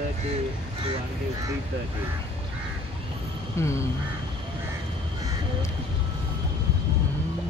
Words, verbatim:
thirty, two hundred, three thirty. Hmm.